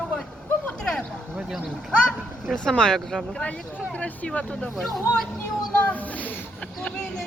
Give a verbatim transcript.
Кому треба? Я сама як жаба. Якщо красиво, то давай. Сьогодні у нас повинен